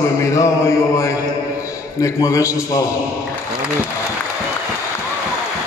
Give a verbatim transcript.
mi je dao i ovaj, nek mu je večna slava. Amen.